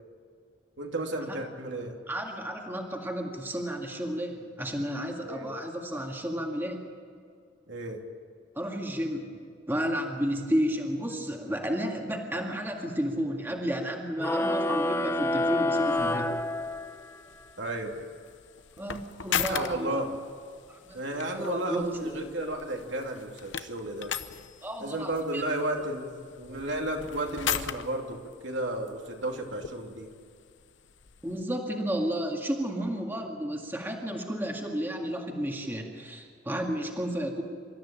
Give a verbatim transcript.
وانت مثلا عارف بتعمل ايه؟ عارف عارف ان اكتر حاجه بتفصلني عن الشغل ايه؟ عشان انا عايز ابقى عايز افصل عن الشغل، اعمل ايه؟ ايه؟ اروح الجيم والعب بلاي ستيشن. بص بقى، لا بقى اهم حاجه في التليفون قبل، يعني قبل ما قبل ما اطلع من البيت بقى في التليفون وبسيبه في البيت. ايوه. اه يا عم بقى. والله. إيه يا عم والله، هو مش غير كده الواحد هيتجنن بسبب الشغل ده. اه والله لازم برضه نلاقي العظيم. وقت، نلاقي لك وقت لنفسنا برضه كده وسط الدوشه بتاع الشغل دي. بالظبط كده والله، الشغل مهم برضه، بس حياتنا مش كلها شغل، يعني الواحد مش واحد مش كون فيكون.